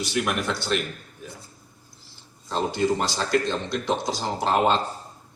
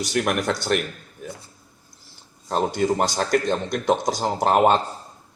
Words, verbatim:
industri manufacturing. Ya. Kalau di rumah sakit ya mungkin dokter sama perawat,